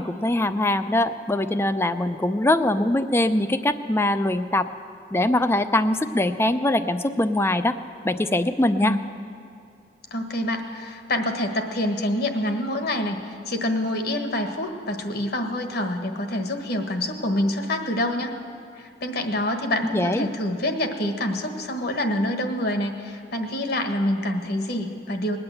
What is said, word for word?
cũng thấy ham ham đó. Bởi vậy cho nên là mình cũng rất là muốn biết thêm những cái cách mà luyện tập để mà có thể tăng sức đề kháng với lại cảm xúc bên ngoài đó. Bạn chia sẻ giúp mình nha. Ok bạn, bạn có thể tập thiền chánh niệm ngắn mỗi ngày này. Chỉ cần ngồi yên vài phút và chú ý vào hơi thở để có thể giúp hiểu cảm xúc của mình xuất phát từ đâu nhé. Bên cạnh đó thì bạn cũng Dễ. có thể thử viết nhật ký cảm xúc sau mỗi lần ở nơi đông người này. Bạn ghi lại là mình cảm thấy gì và điều